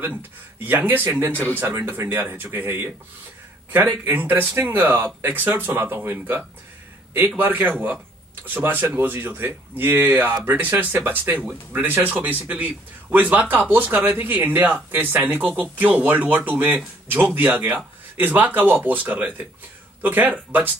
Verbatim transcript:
Youngest Indian civil servant of India रह चुके हैं ये। खैर एक इंटरेस्टिंग एक्सर्ट सुनाता हूं इनका। एक बार क्या हुआ, सुभाष चंद्र बोस जी जो थे ये ब्रिटिशर्स से बचते हुए, ब्रिटिशर्स को बेसिकली वो इस बात का अपोज कर रहे थे कि इंडिया के सैनिकों को क्यों वर्ल्ड वॉर टू में झोंक दिया गया, इस बात का वो अपोज कर रहे थे। तो खैर बच